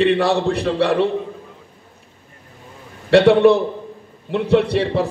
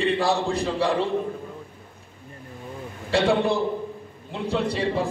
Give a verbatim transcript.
నాగభూషణం గారు గతంలో municipal chairperson